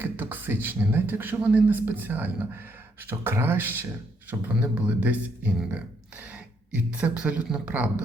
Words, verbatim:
токсичні, навіть якщо вони не спеціально, що краще, щоб вони були десь інде. І це абсолютно правда.